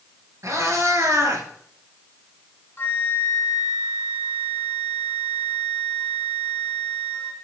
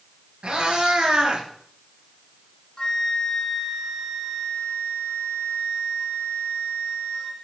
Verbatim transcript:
Ah!